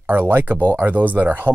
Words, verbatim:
are likable are those that are humble.